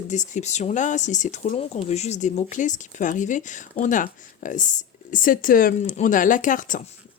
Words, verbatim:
description-là, si c'est trop long, qu'on veut juste des mots-clés, ce qui peut arriver, on a, euh, cette, euh, on a la carte